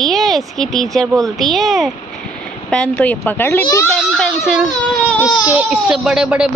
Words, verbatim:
ये इसकी टीचर बोलती है पेन तो ये पकड़ लेती, पेन पेंसिल, इसके इससे बड़े बड़े